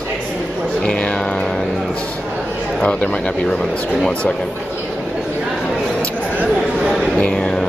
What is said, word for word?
And oh, there might not be room on the screen. One second. And